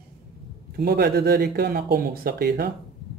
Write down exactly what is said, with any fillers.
ثم بعد ذلك نقوم بسقيها.